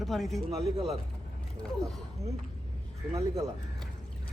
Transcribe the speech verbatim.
পানিতে সোনালী কালার সোনালী কালার